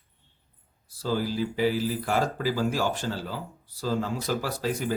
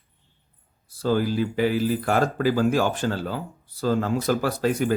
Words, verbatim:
So ಇಲ್ಲಿ ಇಲ್ಲಿ ಖಾರದ ಪುಡಿ ಬಂದು ಆಪ್ಷನಲ್ಲು. ಸೊ ನಮಗೆ ಸ್ವಲ್ಪ ಸ್ಪೈಸಿ ಬೇಕು.